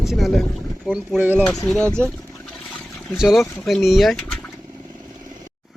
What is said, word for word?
নাহলে ফোন পড়ে গেলে অসুবিধা আছে। চলো ওকে নিয়ে যাই।